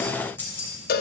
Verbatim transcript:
(no speech)